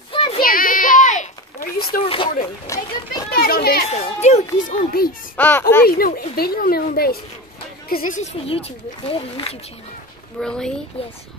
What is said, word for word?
Yeah. Why are you still recording? He's on base now. Dude, he's on base. Uh, oh wait, no, video him on base. Because this is for YouTube. They have a YouTube channel. Really? Yes.